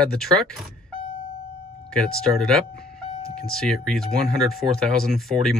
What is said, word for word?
The truck, get it started up. You can see it reads one hundred four thousand forty